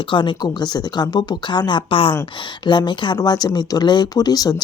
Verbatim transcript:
กรในกลุ่มเกษตรกรผู้ปลูกข้าวนาปังและไม่คาดว่าจะมีตัวเลขผู้ที่สนใจ